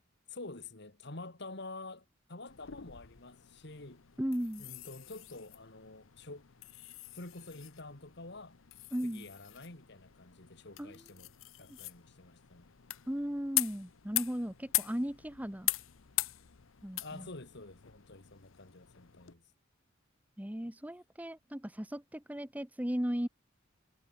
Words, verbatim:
そうですね。たまたま、たまたまもありますし、うん。うんと、ちょっと、あの、しょ、それこそインターンとかは、うん。次やらないみたいな感じで紹あ、介してもらったりもしてましたね。うん。なるほど。結構兄貴肌なのかあ、な。そうです、そうです。本当にそんな感じの先輩です。えー、そうやってなんか誘ってくれて次のイン